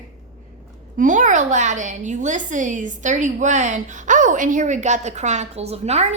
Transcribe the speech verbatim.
More Aladdin, Ulysses, thirty-one. Oh, and here we got the Chronicles of Narnia.